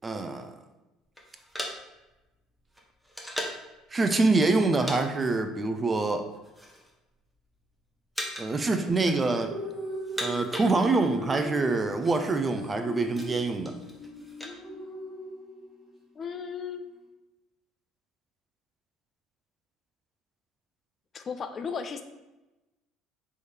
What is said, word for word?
嗯，是清洁用的还是比如说，呃，是那个呃厨房用还是卧室用还是卫生间用的？嗯，厨房如果是